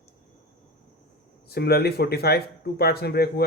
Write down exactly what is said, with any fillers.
similarly forty five two parts में break हुआ